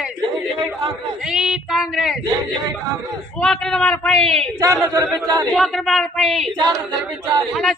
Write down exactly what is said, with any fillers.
కాంగ్రెస్ ఓట్ల వారిపై ఓట్ల వారిపై